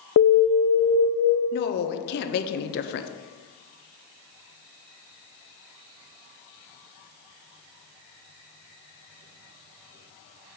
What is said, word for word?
No, it can't make any difference.